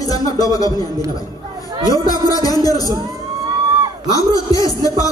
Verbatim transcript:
जान्न डबका पनि हान्दिन भाइ। एउटा कुरा ध्यान दिएर सुन, हाम्रो देश नेपाल